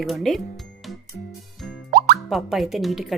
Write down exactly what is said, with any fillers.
ఇదిగోండి పప్పు అయితే నీట్గా